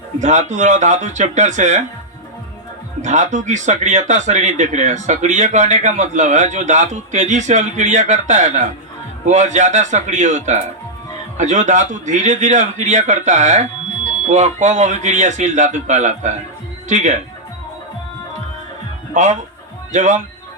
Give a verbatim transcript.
धातु और अधातु चैप्टर से धातु की सक्रियता श्रेणी देख रहे हैं। सक्रिय कहने का मतलब है जो धातु तेजी से अभिक्रिया करता है ना, वह ज्यादा सक्रिय होता है। जो धातु धीरे धीरे अभिक्रिया करता है वह कम अभिक्रियाशील धातु कहलाता है। ठीक है। अब जब हम